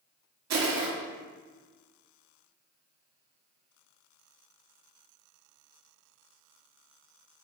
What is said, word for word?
(no speech)